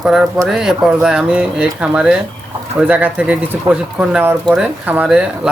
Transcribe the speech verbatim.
করার পরে এ পর্যায়ে আমি এই খামারে ওই জায়গা থেকে কিছু প্রশিক্ষণ নেওয়ার পরে খামারে